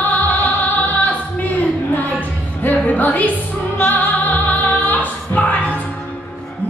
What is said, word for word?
Past midnight, everybody smiles.